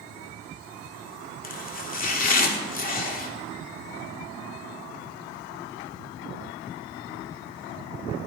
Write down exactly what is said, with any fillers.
(no speech)